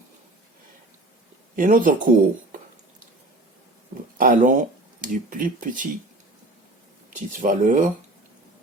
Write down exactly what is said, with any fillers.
Et notre courbe, allons du plus petit, petite valeur